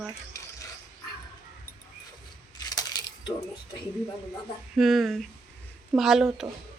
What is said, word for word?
তরমুজটা হেভি ভালো দাদা। হুম ভালো তো।